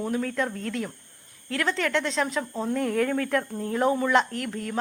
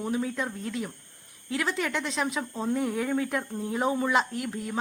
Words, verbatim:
മൂന്ന് മീറ്റർ വീതിയും ഇരുപത്തിയെട്ട് ദശാംശം ഒന്ന് ഏഴ് മീറ്റർ നീളവുമുള്ള ഈ ഭീമ